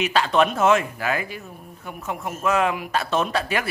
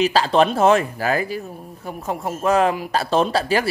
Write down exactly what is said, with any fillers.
Tạ Tuấn thôi, đấy chứ không không không có tạ tốn tạ tiếc gì.